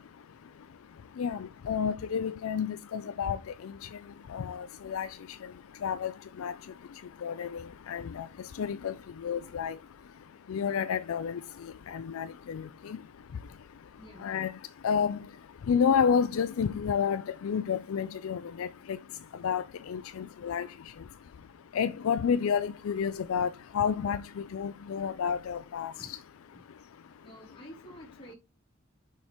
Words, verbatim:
Yeah, uh, today we can discuss about the ancient uh, civilization, travel to Machu Picchu gardening, and uh, historical figures like Leonardo da Vinci and Marie Curie. Okay? Yeah. And um, you know, I was just thinking about the new documentary on the Netflix about the ancient civilizations. It got me really curious about how much we don't know about our past. Uh, I saw a trailer